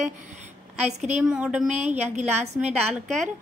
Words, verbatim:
ice cream mode में या गिलास में डालकर